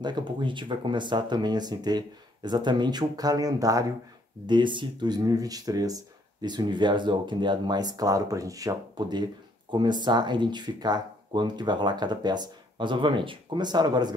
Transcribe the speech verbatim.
Daqui a pouco a gente vai começar também assim, ter exatamente o calendário desse dois mil e vinte e três, desse universo do Walking Dead mais claro, para a gente já poder começar a identificar quando que vai rolar cada peça. Mas obviamente, começaram agora as